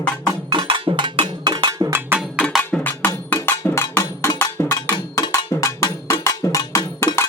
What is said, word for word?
(no speech)